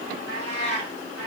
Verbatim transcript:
(no speech)